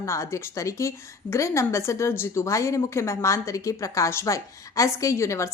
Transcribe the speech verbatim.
ના અધ્યક્ષ તરીકે ગ્રેન એમ્બેસેડર જીતુભાઈ અને મુખ્ય મહેમાન તરીકે પ્રકાશભાઈ એસકે યુનિવર્સિટી